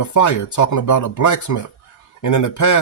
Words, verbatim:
a fire, talking about a blacksmith. And in the past,